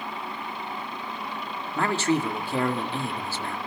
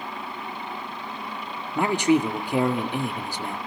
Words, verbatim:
My retriever will carry an egg in his mouth.